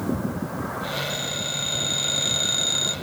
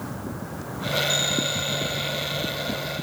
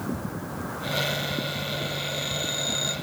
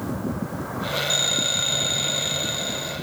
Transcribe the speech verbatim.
(no speech)